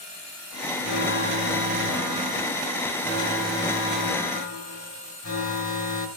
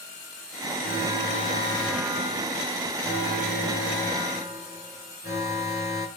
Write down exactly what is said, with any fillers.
(no speech)